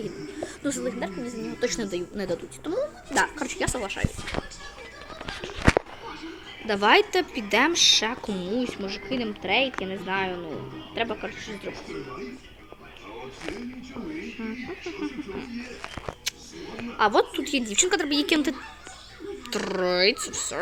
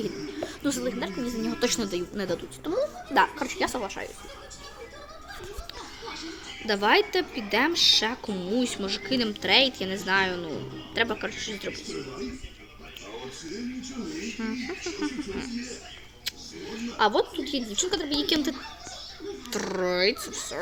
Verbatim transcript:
Ну, за легендарки мені за нього точно не дадуть. Тому, да, коротше, я соглашаюсь. Давайте підемо ще комусь, може кинемо трейд, я не знаю, ну, треба, коротше, щось зробити. А от тут є дівчинка, треба їй кинути трейд, все.